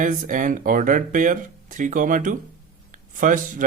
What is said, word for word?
is an ordered pair three comma two. First